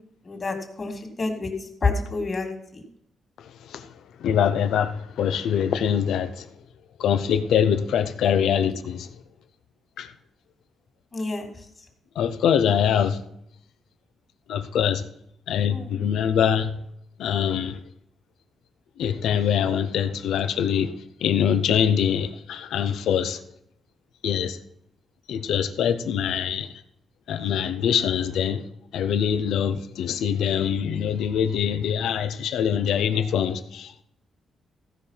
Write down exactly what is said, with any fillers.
that conflicted with practical reality. If I've ever pursued a dream that conflicted with practical realities. Yes. Of course, I have. Of course, I remember um, a time where I wanted to actually, you know, join the armed force. Yes, it was quite my uh, my ambitions then. I really love to see them, you know, the way they, they are, especially on their uniforms.